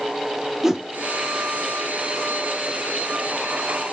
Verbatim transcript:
(no speech)